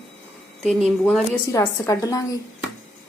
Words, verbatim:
ਤੇ ਨਿੰਬੂਆਂ ਦਾ ਵੀ ਅਸੀਂ ਰਸ ਕੱਢ ਲਾਂਗੇ।